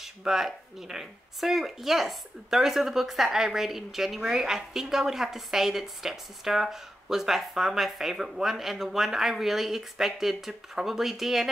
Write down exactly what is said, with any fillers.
but you know. So yes, those are the books that I read in January. I think I would have to say that Stepsister was by far my favorite one, and the one I really expected to probably D N